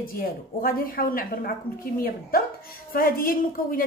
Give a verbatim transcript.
ديالو. وغادي نحاول نعبر معكم الكميه بالضبط. فهذه هي المكونات